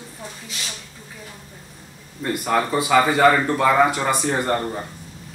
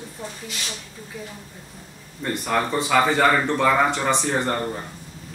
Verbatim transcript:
नहीं, साल को सात हजार इंटू बारह चौरासी हजार हुआ।